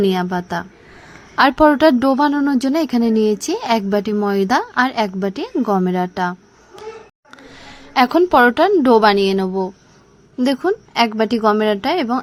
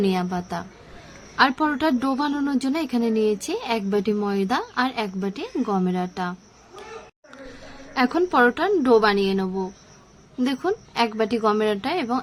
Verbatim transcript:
ধনিয়া পাতা। আর পরোটার ডো বানানোর জন্য এখানে নিয়েছি এক বাটি ময়দা আর এক বাটি গমের আটা। এখন পরোটার ডো বানিয়ে নেব। দেখুন এক বাটি গমের আটা এবং